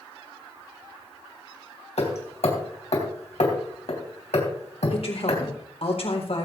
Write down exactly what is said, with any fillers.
Get your helmet. I'll try to fire.